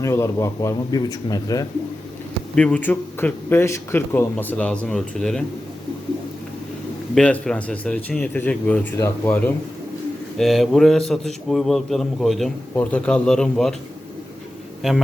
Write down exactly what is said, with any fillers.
kullanıyorlar bu akvaryumu. bir buçuk metre. bir buçuk kırk beş kırk olması lazım ölçüleri. Beyaz prensesler için yetecek bir ölçüde akvaryum. Ee, buraya satış boyu balıklarımı koydum. Portakallarım var.